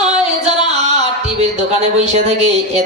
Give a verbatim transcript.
যারা টিভির দোকানে বসে থাকে